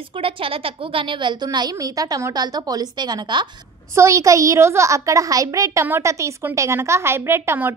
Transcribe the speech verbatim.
కూడా చాలా తక్కువగానే వెళ్తున్నాయి మిగతా టమోటాలతో పోలిస్తే గనక. సో ఇక ఈరోజు అక్కడ హైబ్రిడ్ టమోటా తీసుకుంటే గనక హైబ్రిడ్ టమోటా